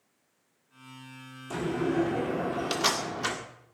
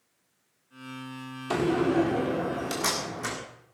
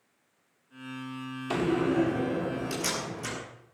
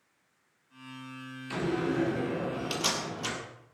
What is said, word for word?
(no speech)